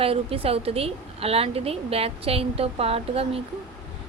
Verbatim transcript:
Five rupees అవుతుంది. అలాంటిది back చైన్తో పాటుగా మీకు